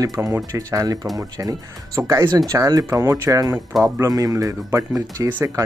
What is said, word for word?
Promote చేయి ఛానల్ని promote చేయని. సో గైస్ నేను ఛానల్ని ప్రమోట్ చేయడానికి నాకు ప్రాబ్లం ఏం లేదు, బట్ మీరు చేసే